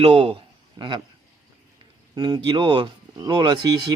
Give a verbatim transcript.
โลนะครับหนึ่งกิโลโลละสี่สิบ